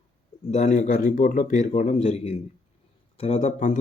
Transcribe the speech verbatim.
దాని యొక్క రిపోర్ట్లో పేర్కొనడం జరిగింది. తర్వాత పంతొమ్మిది